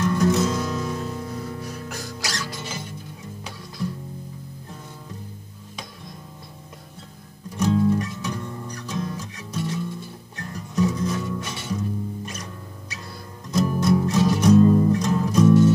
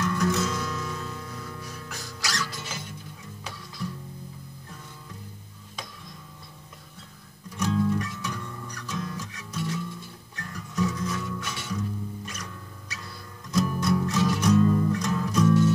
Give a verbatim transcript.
(no speech)